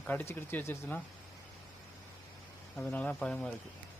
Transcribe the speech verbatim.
கடிச்சு கடிச்சு வச்சிருச்சுன்னா அதனால பயமாக இருக்குது.